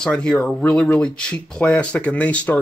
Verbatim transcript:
on here are really, really cheap plastic, and they start